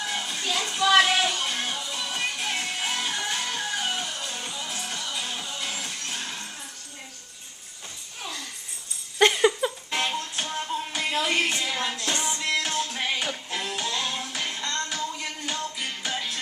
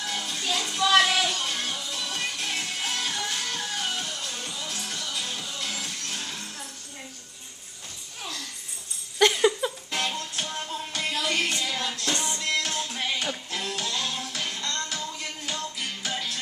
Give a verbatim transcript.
Dance party. No, you do.